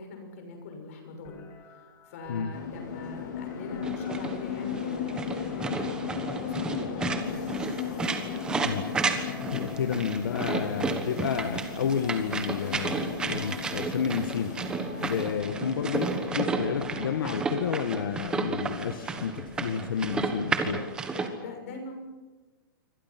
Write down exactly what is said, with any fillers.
إحنا ممكن ناكل لحمة ضاني، إمم. فلمّا أهلنا مشوا علينا إمم. أخيرًا بقى بيبقى أول شم النسيم، آآ كان برضه الناس العيلة بتتجمّع وكده والّا بس أنتم في شم النسيم وكده؟ لأ دايمًا